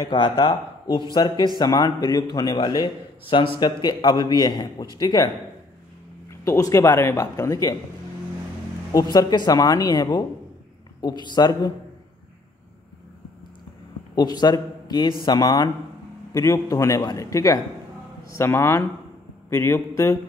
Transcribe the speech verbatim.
कहा था उपसर्ग के समान प्रयुक्त होने वाले संस्कृत के अव्यय हैं कुछ, ठीक है, तो उसके बारे में बात करूं। देखिए उपसर्ग के समान ही है वो, उपसर्ग उपसर्ग के समान प्रयुक्त होने वाले, ठीक है, समान प्रयुक्त